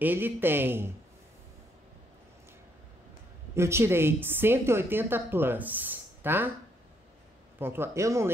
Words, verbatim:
ele tem... Eu tirei cento e oitenta plus, tá? Eu não lembro.